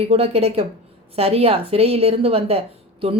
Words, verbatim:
கூட கிடைக்கும். சரியா? சிறையிலிருந்து வந்த